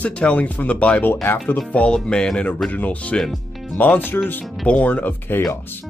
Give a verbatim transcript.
The tellings from the Bible after the fall of man and original sin. Monsters born of chaos.